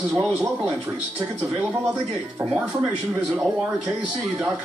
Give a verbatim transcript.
as well as local entries. Tickets available at the gate. For more information, visit O R K C dot com.